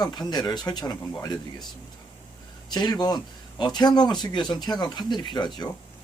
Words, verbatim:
판넬을 설치하는 방법 알려드리겠습니다. 제일 번 어, 태양광을 쓰기 위해서는 태양광 판넬이 필요하죠.